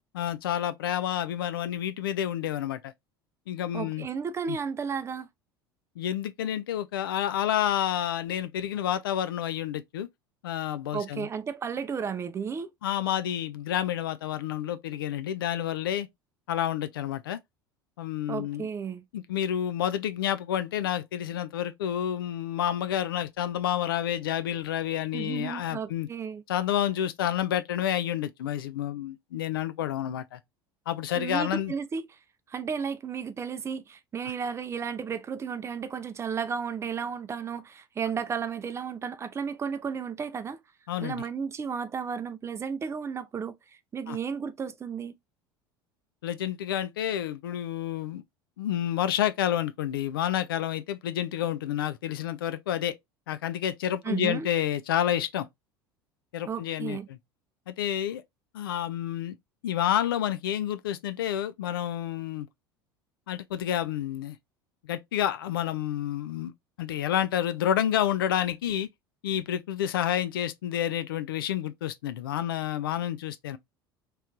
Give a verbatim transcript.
ఆ! చాలా ప్రేమ, అభిమానం అన్నీ వీటి మీదే ఉండేవనమాట. ఇంక ఓకే. హ్మ్. ఎందుకని అంతలాగా? ఎందుకనంటే ఒక అ అలా నేను పెరిగిన వాతావరణం అయ్యుండొచ్చు. ఆహ్, ఓకే. బహుశాను. అంటే పల్లెటూరా మీది? ఆ! మాది గ్రామీణ వాతావరణంలో పెరిగానండి. దానివల్లే అలా ఉండొచ్చనమాట. హ్మ్. ఓకే. ఇంక మీరు మొదటి జ్ఞాపకం అంటే నాకు తెలిసినంత వరకు మా అమ్మగారు నాకు చందమామ రావే జాబిల్లి రావే అని ఆహ్, హ్మ్. ఓకే. చందమామను చూస్తూ అన్నం పెట్టడమే అయ్యుండొచ్చు. మసి మ నేను అనుకోవడం అనమాట. అప్పుడు సరిగ్గా మీకు అన్నం తెలిసి అంటే లైక్ మీకు తెలిసి నేను ఇలాగ ఇలాంటి ప్రకృతి ఉంటే అంటే కొంచెం చల్లగా ఉంటే ఇలా ఉంటాను. ఎండాకాలం అయితే ఇలా ఉంటాను. అట్లా మీకు కొన్ని కొన్ని ఉంటాయి కదా! అలా అవునండి. మంచి వాతావరణం ప్లెజెంట్‌గా ఉన్నప్పుడు మీకు ఆ! ఏం గుర్తొస్తుంది? ప్లెజెంట్‌గా అంటే ఇప్పుడు హ్మ్. వర్షాకాలం అనుకోండి. వానాకాలం అయితే ప్లెజెంట్‌గా ఉంటుంది. నాకు తెలిసినంత వరకు అదే. నాకందుకే చిరపుంజి హుహు. అంటే చాలా ఇష్టం. చిరపుంజి ఓకే. అనేటువంటి అయితే ఆహ్, హ్మ్. ఈ వానలో మనకేం గుర్తొస్తుందంటే మనం అంటే కొద్దిగా హ్మ్. గట్టిగా మనం అంటే ఎలా అంటారు? దృఢంగా ఉండడానికి ఈ ప్రకృతి సహాయం చేస్తుంది అనేటువంటి విషయం గుర్తొస్తుందండి. వాన వానను చూస్తేను.